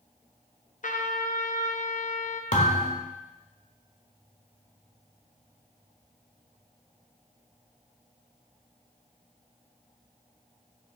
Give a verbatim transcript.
(no speech)